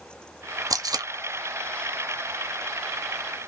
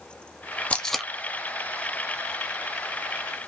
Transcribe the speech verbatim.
(no speech)